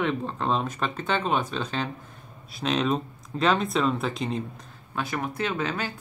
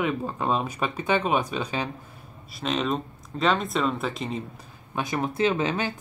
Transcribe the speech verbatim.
ריבוע, כלומר משפט פיתגורס, ולכן שני אלו גם יצאו לנו תקינים. מה שמותיר באמת